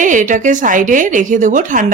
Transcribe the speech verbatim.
এটাকে সাইডে রেখে দেবো ঠান্ডা